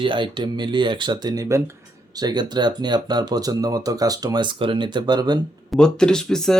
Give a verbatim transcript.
Item মিলিয়ে একসাথে নেবেন, সেক্ষেত্রে আপনি আপনার পছন্দ মতো কাস্টমাইজ করে নিতে পারবেন। বত্রিশ পিসের